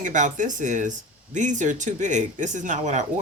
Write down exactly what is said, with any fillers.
about this is these are too big. This is not what I ordered.